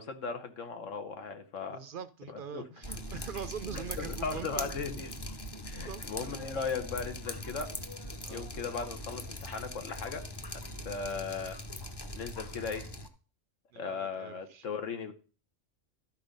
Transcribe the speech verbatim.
مصدق اروح الجامعه واروح يعني ف بالظبط. انت ما اظنش انك هتتعود بعدين. المهم ايه رايك بقى ننزل كده يوم كده بعد ما تخلص امتحانك ولا حاجه هت ننزل كده ايه نبقى آه... نتقابل. توريني